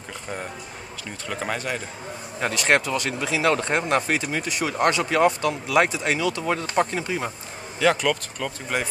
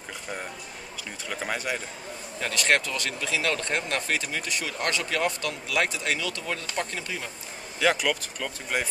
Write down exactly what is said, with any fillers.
Uh, is nu het geluk aan mijn zijde. Ja, die scherpte was in het begin nodig, hè? Na veertien minuten, shoot Ars op je af, dan lijkt het één nul te worden, dan pak je hem prima. Ja, klopt. klopt. Ik bleef